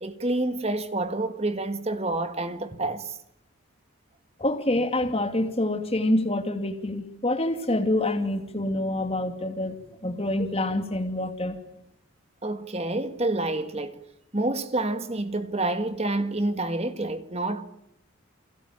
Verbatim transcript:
A clean, fresh water prevents the rot and the pests. Okay, I got it. So change water weekly. What else uh, do I need to know about uh, the uh, growing plants in water? Okay, the light, like most plants need the bright and indirect light, not